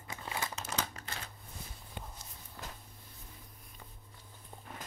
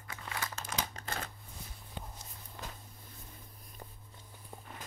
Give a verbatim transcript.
(no speech)